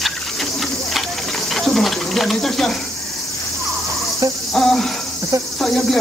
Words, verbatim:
ちょっと待って、じゃあめちゃくちゃああ最悪や。